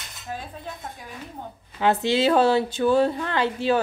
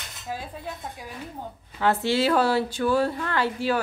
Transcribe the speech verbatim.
A veces ya hasta que venimos. Así dijo don Chus. Ay, Dios.